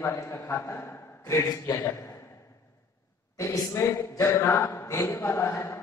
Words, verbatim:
वाले का खाता क्रेडिट किया जाता है। तो इसमें जब ना देने वाला है